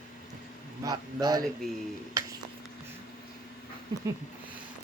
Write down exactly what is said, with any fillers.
McDolby.